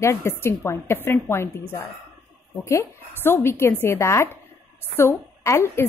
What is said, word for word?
They are distinct point, different point these are. Okay, so we can say that, so L is